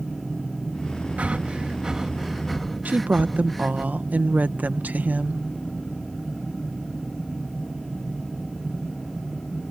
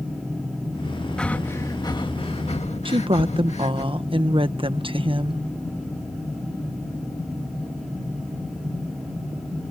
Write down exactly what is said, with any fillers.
She brought them all and read them to him.